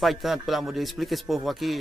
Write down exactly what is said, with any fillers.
Pai, tanto, pelo amor de Deus, explica esse povo aqui.